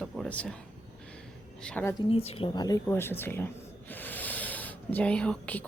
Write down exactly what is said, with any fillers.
কুয়াশা পড়েছে, সারাদিনই ছিল, ভালোই কুয়াশা ছিল। যাই হোক, কি